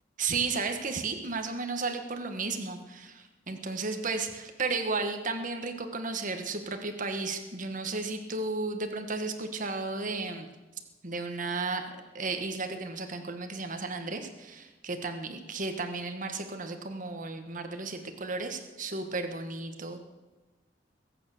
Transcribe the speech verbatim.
Sí, sabes que sí, más o menos sale por lo mismo. Entonces, pues, pero igual también rico conocer su propio país. Yo no sé si tú de pronto has escuchado de, de una eh, isla que tenemos acá en Colombia que se llama San Andrés, que también, que también el mar se conoce como el mar de los siete colores, súper bonito.